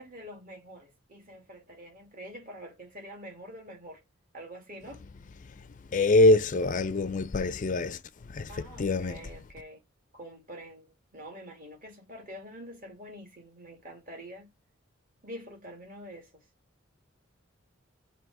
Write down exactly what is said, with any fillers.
de los mejores y se enfrentarían entre ellos para ver quién sería el mejor del mejor. Algo así, ¿no? Eso, algo muy parecido a eso, Ah, ok, efectivamente. ok, comprendo. No, me imagino que esos partidos deben de ser buenísimos. Me encantaría disfrutarme uno de esos.